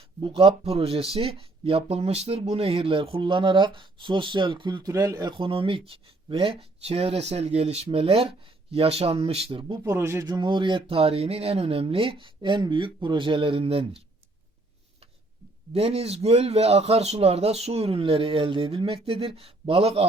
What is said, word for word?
Bu G A P projesi yapılmıştır. Bu nehirler kullanarak sosyal, kültürel, ekonomik ve çevresel gelişmeler yaşanmıştır. Bu proje Cumhuriyet tarihinin en önemli, en büyük projelerindendir. Deniz, göl ve akarsularda su ürünleri elde edilmektedir. Balık